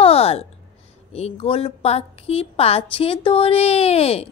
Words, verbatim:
Eagle পাখি পাছে দৌড়ে।